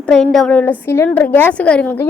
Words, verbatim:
ട്രെയിനിൻ്റെ അവിടെയുള്ള cylinder gas കാര്യങ്ങൾക്ക്